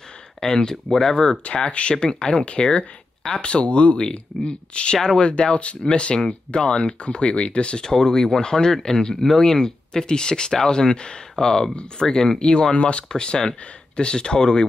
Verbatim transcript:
and whatever tax, shipping, I don't care. Absolutely. Shadow of doubts, missing, gone completely. This is totally one hundred million fifty-six thousand uh, friggin' Elon Musk percent. This is totally